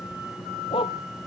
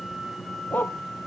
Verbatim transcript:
(no speech)